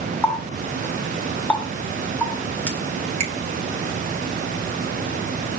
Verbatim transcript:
(no speech)